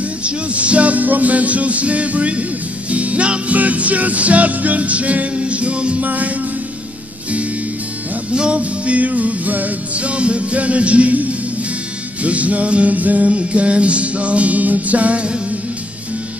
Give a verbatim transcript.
Rid yourself from mental slavery. Not but yourself can change your mind. Have no fear of atomic energy, 'cause none of them can stop the time.